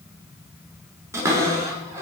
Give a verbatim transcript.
(no speech)